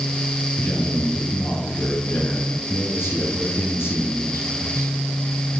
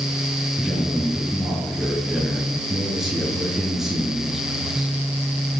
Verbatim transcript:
Ja, nou, de, de meneer is hier ook in de zin.